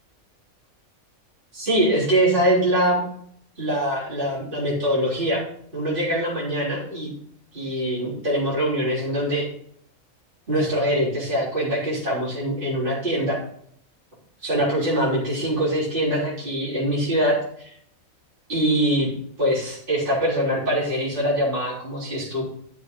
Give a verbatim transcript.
Sí, es que esa es la, la, la, la metodología. Uno llega en la mañana y, y tenemos reuniones en donde nuestro gerente se da cuenta que estamos en, en una tienda. Son aproximadamente cinco o seis tiendas aquí en mi ciudad y pues esta persona al parecer hizo la llamada como si esto